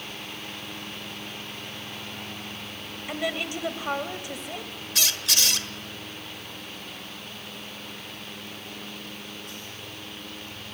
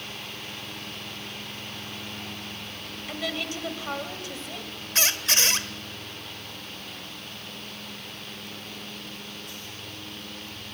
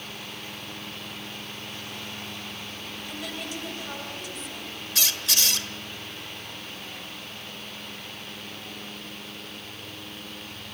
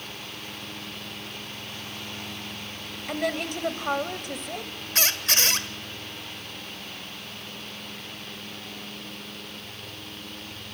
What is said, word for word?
And then into the parlor to sit.